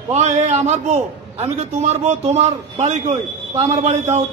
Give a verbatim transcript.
কয় এ আমার বউ, আমি কই তোমার বউ তোমার বাড়ি কই? তো আমার বাড়ি যাও।